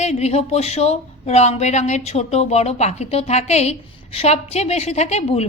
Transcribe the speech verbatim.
গৃহপোষ্য রং বেরঙের ছোট বড় পাখি তো থাকেই, সবচেয়ে বেশি থাকে বুলবুল।